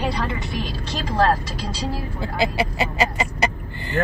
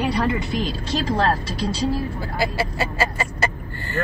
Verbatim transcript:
eight hundred feet, keep left to continue for I eighty-four West.